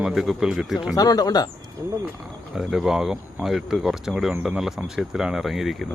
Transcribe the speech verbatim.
മദ്യക്കുപ്പികൾ കിട്ടിയിട്ടുണ്ട്. അതിൻ്റെ ഭാഗം ആയിട്ട് കുറച്ചും കൂടി ഉണ്ടെന്നുള്ള സംശയത്തിലാണ് ഇറങ്ങിയിരിക്കുന്നത്.